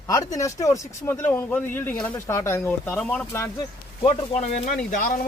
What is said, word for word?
அடுத்து நெக்ஸ்ட் ஒரு சிக்ஸ் மந்த்ல உங்களுக்கு வந்து ஈல்டிங் எல்லாமே ஸ்டார்ட் ஆகுங்க. ஒரு தரமான பிளான்ஸ் கோட்டர் கோணம் வேணும்னா நீங்க தாராளமா